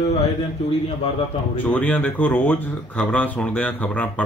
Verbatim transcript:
ਆਏ ਦਿਨ ਚੋਰੀ ਦੀਆਂ ਵਾਰਦਾਤਾਂ ਹੋ ਰਹੀਆਂ। ਚੋਰੀਆਂ ਦੇਖੋ ਰੋਜ਼ ਖਬਰਾਂ ਸੁਣਦੇ ਆ, ਖਬਰਾਂ